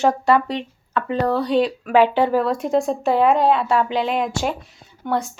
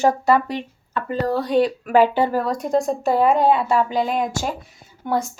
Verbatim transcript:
शकता पीठ आपलं हे बॅटर व्यवस्थित असं तयार आहे. आता आपल्याला याचे मस्त